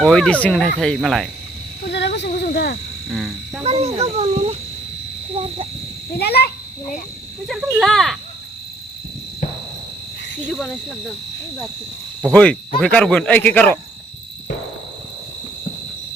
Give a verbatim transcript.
Oh, di sing dah thay malai. Udah aku sungguh-sungguh dah. Hmm. Mana kau bang ini? Bila lah. Macam tu lah. Hidup panas nak dah. Eh batu. Pokoi, pokoi karugun. Eh ke karo.